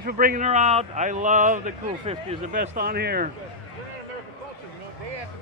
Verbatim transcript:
For bringing her out. I love the Cool fifty. It's the best on here.